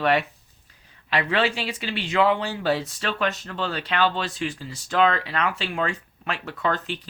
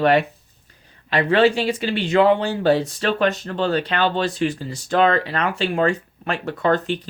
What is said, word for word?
Anyway, I really think it's going to be Jarwin, but it's still questionable to the Cowboys who's going to start, and I don't think Murray, Mike McCarthy can